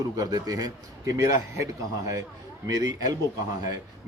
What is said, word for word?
शुरू कर देते हैं कि मेरा हेड कहाँ है, मेरी एल्बो कहाँ है,